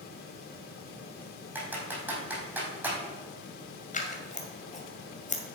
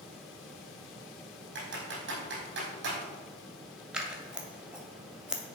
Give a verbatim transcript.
(no speech)